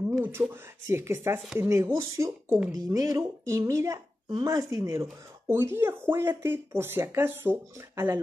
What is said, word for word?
mucho si es que estás en negocio con dinero y mira más dinero. Hoy día juégate por si acaso a la